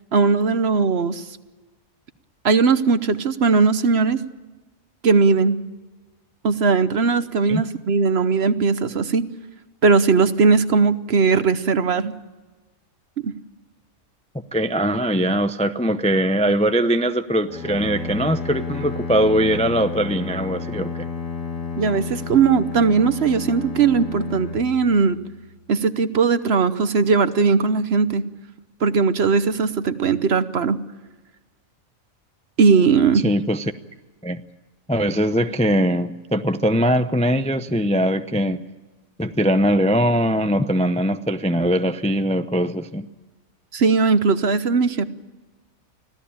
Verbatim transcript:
a uno de los... Hay unos muchachos, bueno, unos señores que miden. O sea, entran a las ¿Sí? cabinas y miden o miden piezas o así, pero sí los tienes como que reservar. Ok, ah, ya, o sea, como que hay varias líneas de producción y de que no, es que ahorita ando ocupado, voy a ir a la otra línea o así, ok. Y a veces como también, o sea, yo siento que lo importante en este tipo de trabajos es llevarte bien con la gente, porque muchas veces hasta te pueden tirar paro. Y Sí, pues sí. eh, A veces de que te portas mal con ellos y ya de que te tiran al león o te mandan hasta el final de la fila o cosas así. sí, o incluso a veces mi jefe.